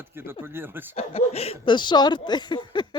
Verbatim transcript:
до коліночки. Та шорти.